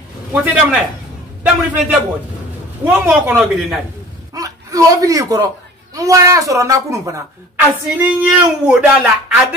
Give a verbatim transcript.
What is that? That money for the board. One more corner be the night. You will be you, Coro. Why, I saw a Nakunupana. I seen you, Woodala.